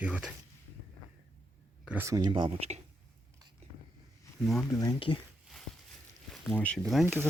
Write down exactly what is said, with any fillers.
І от красуні бабочки. Ну а біленькі. Може ще біленькі